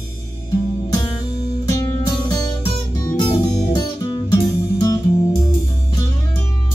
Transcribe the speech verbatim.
(no speech)